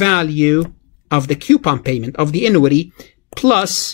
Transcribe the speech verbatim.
value of the coupon payment of the annuity plus